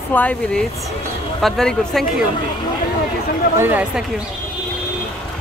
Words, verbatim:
Fly with it, but very good. Thank you. Very nice. Thank you.